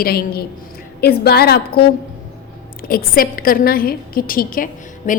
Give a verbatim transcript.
रहेंगी। इस बार आपको एक्सेप्ट करना है कि ठीक है, मैं